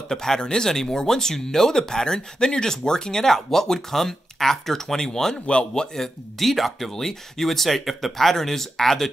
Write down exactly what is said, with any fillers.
the pattern is anymore. Once you know the pattern, then you're just working it out. What would come after twenty-one? Well, what uh, deductively, you would say if the pattern is add the